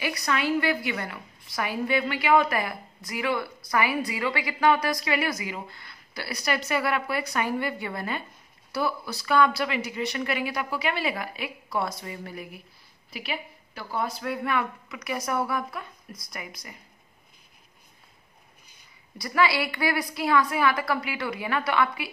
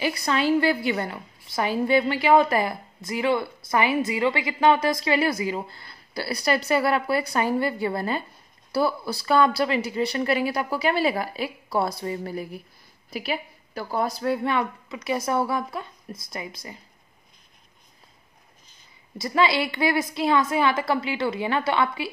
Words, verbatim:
एक sine wave given हो, sine wave में क्या होता है, जीरो, साइन जीरो पे कितना होता है, उसकी वैल्यू जीरो। तो इस टाइप से अगर आपको एक साइन वेव गिवन है तो उसका आप जब इंटीग्रेशन करेंगे तो आपको क्या मिलेगा, एक कॉस वेव मिलेगी। ठीक है, तो कॉस वेव में आउटपुट कैसा होगा आपका, इस टाइप से। जितना एक वेव इसकी यहाँ से यहाँ तक कंप्लीट हो रही है ना, तो आपकी